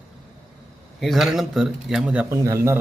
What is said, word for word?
हे झाल्यानंतर यामध्ये आपण घालणार